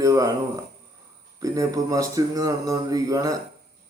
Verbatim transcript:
വാണ് പിന്നെ ഇപ്പോൾ മസ്റ്ററിങ് നടന്നുകൊണ്ടിരിക്കുകയാണ്.